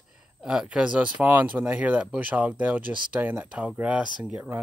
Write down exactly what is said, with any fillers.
because uh, those fawns, when they hear that bush hog, they'll just stay in that tall grass and get run